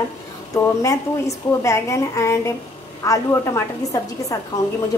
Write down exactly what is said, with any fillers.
तो मैं तो इसको बैगन एंड आलू और टमाटर की सब्ज़ी के साथ खाऊंगी, मुझे